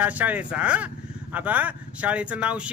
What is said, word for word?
शाळेचा. आता शाळेचं नाव